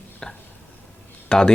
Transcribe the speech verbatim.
তাদের